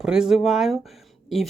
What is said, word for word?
призиваю. І